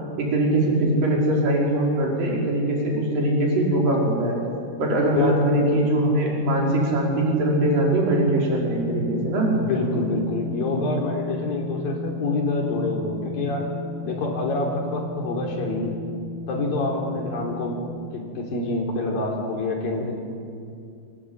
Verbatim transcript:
एक तरीके से फिजिकल एक्सरसाइज जो हम करते हैं, एक तरीके से उस तरीके से योगा होता है। बट अगर बात करें कि जो हमें मानसिक शांति की तरफ ले जाती है, मेडिटेशन है एक तरीके से ना। बिल्कुल बिल्कुल, योगा और मेडिटेशन एक दूसरे से पूरी तरह जुड़े हुए हैं, क्योंकि यार देखो, अगर आपका स्वस्थ होगा शरीर, तभी तो आप अपने ध्यान को कि, किसी चीज पे लगा सकोगे या केंद्रित